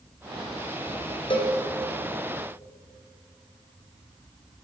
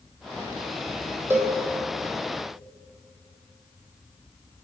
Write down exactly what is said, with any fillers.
(no speech)